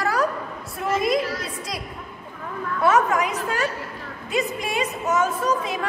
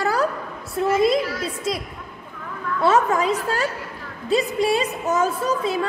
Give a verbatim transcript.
Sirohi district of Rajasthan. This place also famous